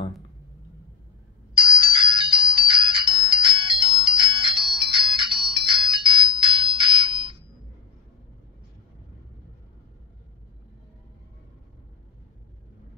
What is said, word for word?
(no speech)